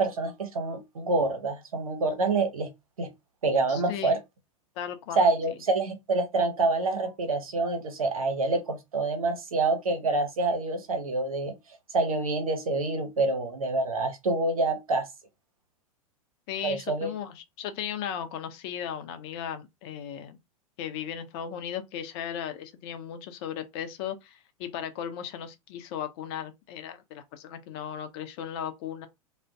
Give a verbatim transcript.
personas que son gordas, son muy gordas, le, le- les pegaban más Sí, fuerte. tal O sea, cual, ellos sí. se les, se les trancaba la respiración, entonces a ella le costó demasiado que gracias a Dios salió de, salió bien de ese virus, pero de verdad estuvo ya casi. Por Sí, yo eso vi- tengo, yo tenía una conocida, una amiga eh, que vive en Estados Unidos, que ella era, ella tenía mucho sobrepeso y para colmo ella no se quiso vacunar, era de las personas que no, no creyó en la vacuna.